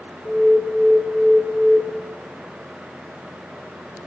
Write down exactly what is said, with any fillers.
(no speech)